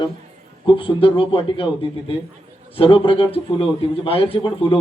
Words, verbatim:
खूप सुंदर रोपवाटिका होती, तिथे सर्व प्रकारची फुलं होती, म्हणजे बाहेरची पण फुलं